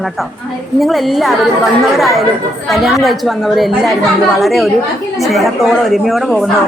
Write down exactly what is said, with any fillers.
കേട്ടോ. നിങ്ങളെല്ലാവരും വന്നവരായാലും കല്യാണം കഴിച്ച് വന്നവരെല്ലാവരും നമ്മൾ വളരെ ഒരു സ്നേഹത്തോടെ ഒരുമയോടെ പോകുന്നവർ.